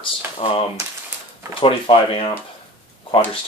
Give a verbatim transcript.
Um, the twenty-five amp Quadra